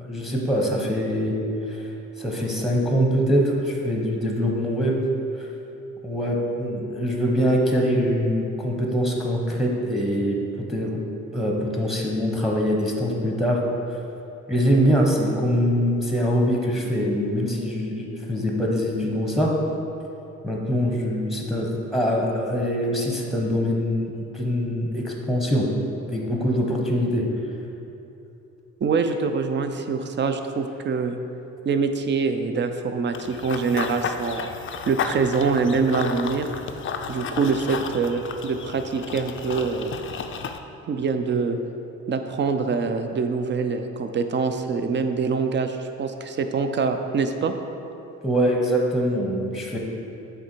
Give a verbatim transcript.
Je sais pas, ça fait, ça fait cinq ans peut-être, je fais du développement web. Ouais, je veux bien acquérir une compétence concrète et poten- euh, potentiellement travailler à distance plus tard. Et j'aime bien, c'est comme, c'est un hobby que je fais, même si je, je faisais pas des études dans ça. Maintenant, je, c'est un, ah, et aussi c'est un domaine en pleine expansion, avec beaucoup d'opportunités. Ouais, je te rejoins sur ça. Je trouve que les métiers d'informatique en général sont le présent et même l'avenir. Du coup, le fait euh, de pratiquer un peu, euh, ou bien de d'apprendre euh, de nouvelles compétences et même des langages, je pense que c'est ton cas, n'est-ce pas? Ouais, exactement. Je fais.